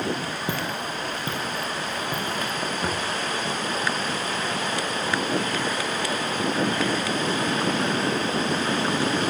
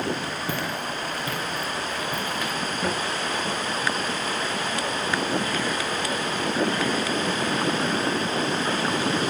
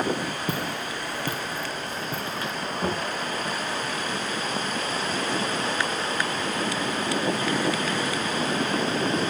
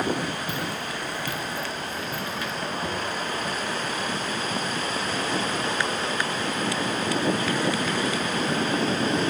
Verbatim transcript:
(no speech)